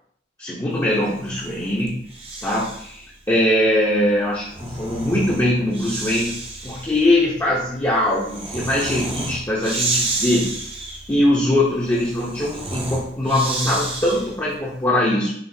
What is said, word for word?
Segundo melhor Bruce Wayne, tá? É, acho que funcionou muito bem como Bruce Wayne, porque ele fazia algo que nas revistas a gente vê e os outros eles não tinham, não avançaram tanto para incorporar isso.